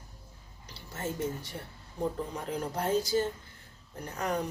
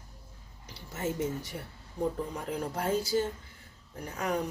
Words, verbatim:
ભાઈ બેન છે. મોટો અમારો એનો ભાઈ છે અને આ